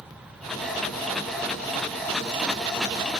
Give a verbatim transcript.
(no speech)